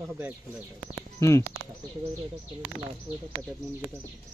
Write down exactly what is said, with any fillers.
bag ফেলে হুম